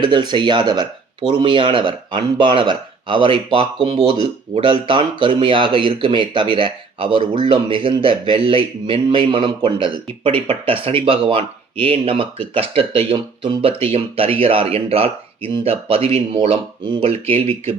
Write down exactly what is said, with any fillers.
கெடுதல் செய்யாதவர், பொறுமையானவர், அன்பானவர். அவரை பார்க்கும்போது உடல்தான் கருமையாக இருக்குமே தவிர அவர் உள்ளம் மிகுந்த வெள்ளை மென்மை மனம் கொண்டது. இப்படிப்பட்ட சனி பகவான் ஏன் நமக்கு கஷ்டத்தையும் துன்பத்தையும் தருகிறார் என்றால் இந்த பதிவின் மூலம் உங்கள் கேள்விக்கு